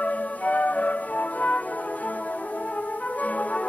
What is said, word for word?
(no speech)